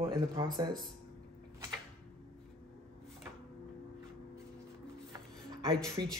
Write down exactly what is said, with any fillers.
in the process. I treat you